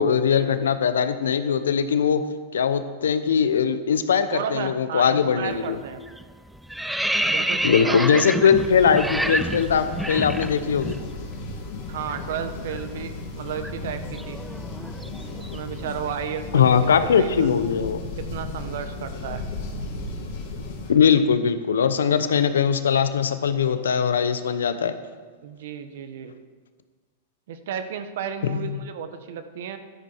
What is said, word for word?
Real घटना पे आधारित नहीं भी होते, लेकिन वो क्या होते हैं कि इंस्पायर करते हैं लोगों को आगे बढ़ने के लिए। बिल्कुल, जैसे ट्वेल्थ फेल आई थी, ट्वेल्थ फेल आप फेल आपने देखी होगी। हाँ, ट्वेल्थ फेल भी मतलब इसी टाइप की थी, उसमें बेचारा वो आई है। हाँ, काफी अच्छी मूवी है वो, कितना संघर्ष करता है। बिल्कुल बिल्कुल, और संघर्ष कहीं ना कहीं उसका लास्ट में सफल भी होता है और आई ए एस बन जाता है। जी जी जी, इस टाइप की इंस्पायरिंग मूवीज मुझे बहुत अच्छी लगती हैं।